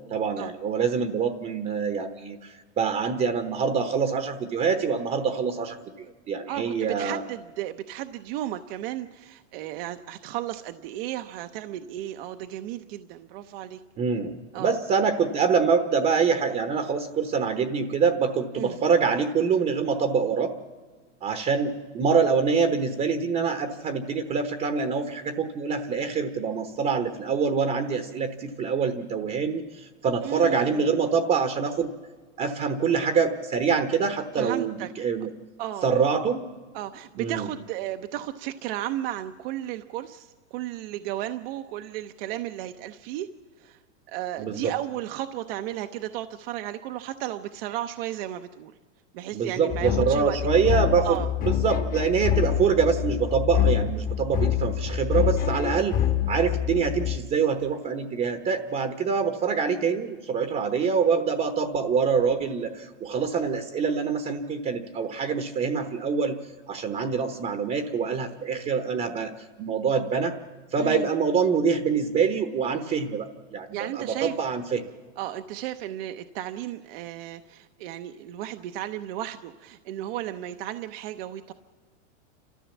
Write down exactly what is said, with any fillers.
طبعًا آه. يعني هو لازم انضباط من يعني بقى عندي أنا النهارده هاخلّص عشر فيديوهات، يبقى النهارده هاخلّص عشر فيديوهات، يعني آه، كنت هي بتحدد بتحدد يومك كمان آآ، هت هتخلّص قد إيه وهتعمل إيه، آه، ده جميل جدًا، برافو عليك. إمم، آه. بس أنا كنت قبل أمّا أبدأ بقى أي ح يعني أنا خلاص الكورس أنا عاجبني وكده، ب كنت إمم. باتفرّج عليه كلّه من غير ما أطبّق وراه، عشان المَرّة الأولانية بالنسبة لي دي إن أنا أفهم الدنيا كلّها بشكل عام، لإن هو في حاجات ممكن يقولها في الآخر تبقى مأثّرة على اللي في الأول، وأنا عندي أسئلة كتير في الأول متوهاني، فأنا أتفرّج عليه من إمم. غير ما أطبّق عشان آخُد أفهم كل حاجة سريعًا كده، حتى لو بك فهمتك، آآ آه، سرّعته. آه، إمم. بتاخد آآ، بتاخد فكرة عامة عن كل الكورس، كل جوانبه، كل الكلام اللي هيتقال فيه، آآ، دي بالضبط. أول خطوة تعملها كده، تقعد تتفرّج عليه كلّه حتى لو بتسرّعه شوية زي ما بتقول، بحيث يعني بالضبط، ما ياخدش باسرّعه وقت شوية، كتير، آه. باخد بالضبط، لإن هي بتبقى فُرجة بس مش باطبّق، يعني مش باطبّق بإيدي فما فيش خبرة، بس على الأقل عارف الدنيا هتمشي إزاي وهتروح في أنهي اتجاه، ت بعد كده بقى باتفرّج عليه تاني بسرعته العادية، وبابدأ بقى أطبّق ورا الراجل، وخلاص أنا الأسئلة اللي أنا مثلًا ممكن كانت أو حاجة مش فاهمها في الأول عشان عندي نقص معلومات، هو قالها في الآخر، قالها بقى الموضوع اتبنى، فبيبقى إمم. الموضوع مُريح بالنسبة لي وعن فِهْم بقى، يعني يعني بابقى أنت باطبّق شايف عن فِهْم. آه، أنت شايف إن التعليم آآ، يعني الواحد بيتعلم لوحده، إن هو لمّا يتعلم حاجة ويط